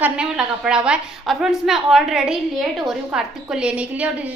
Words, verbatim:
करने में लगा पड़ा हुआ है। और फ्रेंड्स मैं ऑलरेडी लेट हो रही हूँ कार्तिक को लेने के लिए, और